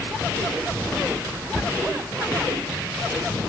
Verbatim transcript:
(no speech)